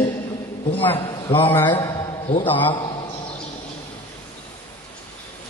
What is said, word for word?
Đúng không? Lòn lại, hữu tọa.